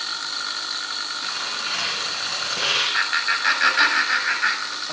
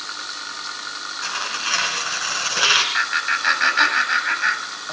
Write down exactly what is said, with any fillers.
(no speech)